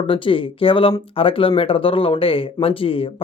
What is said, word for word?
నుంచి కేవలం అర కిలోమీటర్ దూరంలో ఉండే మంచి